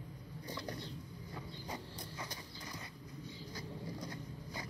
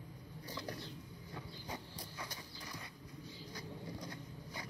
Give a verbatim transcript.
(no speech)